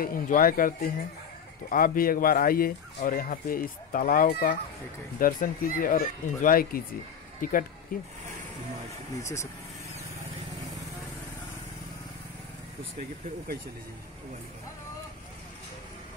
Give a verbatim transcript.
Enjoy करते हैं। तो आप भी एक बार आइए और यहाँ पे इस तालाब का दर्शन कीजिए और एंजॉय कीजिए। टिकट की नीचे से उसके फिर ऊपर चले जाइए।